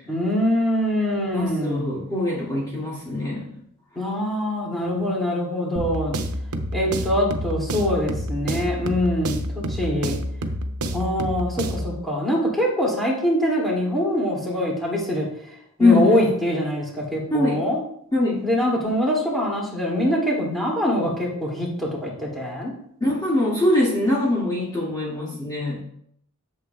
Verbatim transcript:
うー那須ん。高原とか行きますね。ああ、なるほど、なるほど。えっと、あと、そうですね。うん、栃木。ああ、そっかそっか。なんか結構最近ってなんか日本をすごい旅するのが多いっうんていうじゃないですか、結うん。はい。構。はい。で、なんか友達とか話してたらみんな結構長野が結構ヒットとか言ってて。長野、そうですね。長野もいいと思いますね。